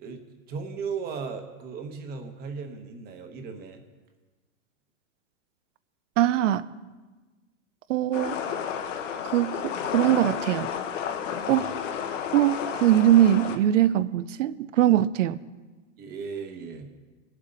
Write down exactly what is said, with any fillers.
그 종류와 그 음식하고 관련은 있나요? 이름에? 아, 어, 그, 그런 것 같아요. 어, 어, 그 이름의 유래가 뭐지? 그런 것 같아요. 예, 예.